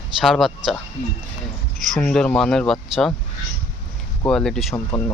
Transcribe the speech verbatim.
ষাঁড় বাচ্চা, সুন্দর মানের বাচ্চা, কোয়ালিটি সম্পন্ন।